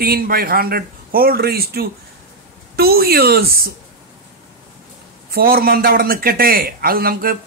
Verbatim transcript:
fifteen by one hundred whole raised to two years. four months അവിടെ നിൽക്കട്ടെ. അത് നമുക്ക്